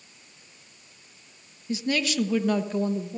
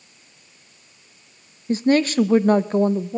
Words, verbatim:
His nation would not go on the